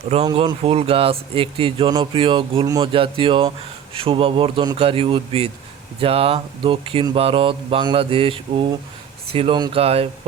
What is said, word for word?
রঙ্গন ফুল গাছ একটি জনপ্রিয় গুল্ম জাতীয় শোভাবর্ধনকারী উদ্ভিদ যা দক্ষিণ ভারত, বাংলাদেশ ও শ্রীলঙ্কায়